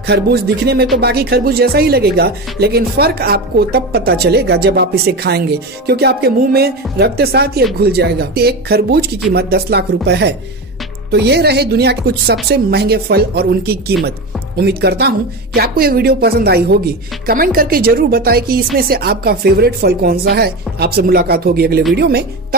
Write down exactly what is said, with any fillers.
खरबूज दिखने में तो बाकी खरबूज जैसा ही लगेगा, लेकिन फर्क आपको तब पता चलेगा जब आप इसे खाएंगे, क्योंकि आपके मुंह में रखते साथ ये घुल जाएगा। एक खरबूज की कीमत दस लाख रुपए है। तो ये रहे दुनिया के कुछ सबसे महंगे फल और उनकी कीमत। उम्मीद करता हूँ कि आपको ये वीडियो पसंद आई होगी। कमेंट करके जरूर बताएं कि इसमें से आपका फेवरेट फल कौन सा है। आपसे मुलाकात होगी अगले वीडियो में।